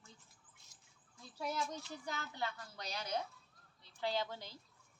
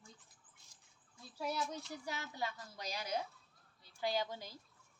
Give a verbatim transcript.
मैफ्रायाबो एसे जाद्लाहांबाय आरो मैफ्रायाबो नै